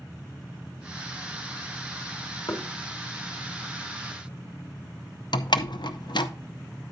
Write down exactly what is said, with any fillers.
(no speech)